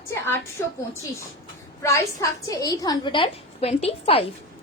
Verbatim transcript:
আটশো পঁচিশ, প্রাইস থাকছে eight hundred and twenty five.